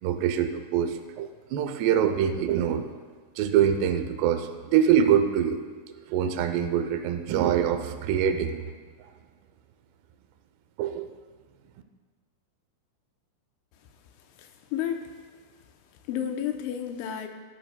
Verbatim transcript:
No pressure to post, no fear of being ignored, just doing things because they feel good to you. Phones hanging would return joy of creating. But don't you think that